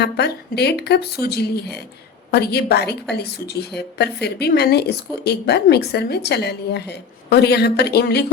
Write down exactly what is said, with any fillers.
यहाँ पर डेढ़ कप सूजी ली है और ये बारीक वाली सूजी है, पर फिर भी मैंने इसको एक बार मिक्सर में चला लिया है। और यहाँ पर इमली को